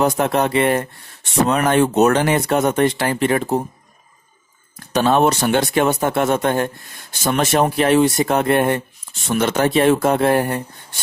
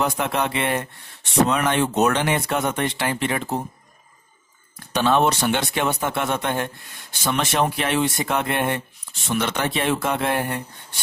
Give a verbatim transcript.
अवस्था कहा गया है, स्वर्ण आयु गोल्डन एज कहा जाता है इस टाइम पीरियड को। तनाव और संघर्ष की अवस्था कहा जाता है। समस्याओं की आयु इसे कहा गया है। सुंदरता की आयु कहा गया है।